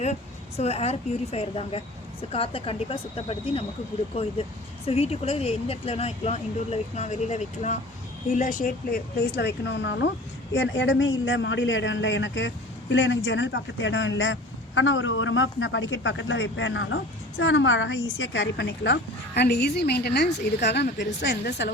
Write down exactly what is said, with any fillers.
So air purifier தாங்க. So காற்றை கண்டிப்பாக சுத்தப்படுத்தி நமக்கு கொடுக்கும் இது. ஸோ வீட்டுக்குள்ளே இது எந்த இடத்துலனா வைக்கலாம், இண்டோரில் வைக்கலாம், வெளியில் வைக்கலாம், இல்லை ஷேட் ப்ளே ப்ளேஸில் வைக்கணுன்னாலும் இடமே இல்லை, மாடியில் இடம் இல்லை எனக்கு, இல்லை எனக்கு ஜன்னல் பக்கத்து இடம் இல்லை, ஆனால் ஒரு ஓரமாக நான் படிக்கட் பக்கத்தில் வைப்பேன்னாலும் ஸோ நம்ம அழகாக ஈஸியாக கேரி பண்ணிக்கலாம். And easy maintenance. இதுக்காக நம்ம பெருசாக எந்த செலவு